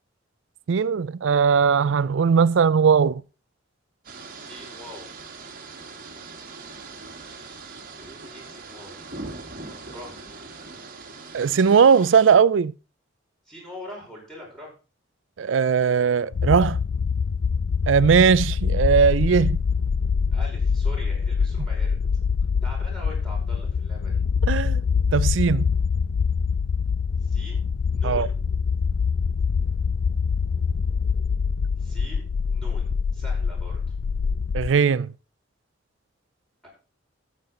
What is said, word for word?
سين، آه هنقول مثلا واو. سين واو. سين ايه سين واو؟ را. سين واو سهلة قوي. سين واو را، قلت لك را. آه ره. آه ماشي، آه يه. ألف سوريا، البس ربع قرد. تعبان أوي أنت عبد الله في اللعبة دي. طب سين. سين نون. اه. سين نون سهلة برضه. غين.